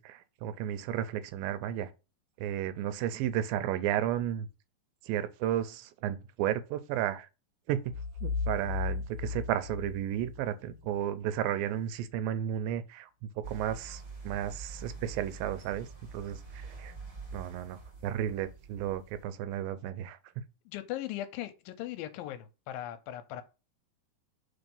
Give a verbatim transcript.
como que me hizo reflexionar, vaya, eh, no sé si desarrollaron ciertos anticuerpos para, para, yo qué sé, para sobrevivir, para, te- o desarrollaron un sistema inmune un poco más, más especializado, ¿sabes? Entonces, no, no, no, terrible lo que pasó en la Edad Media. Yo te diría que, yo te diría que bueno, para, para, para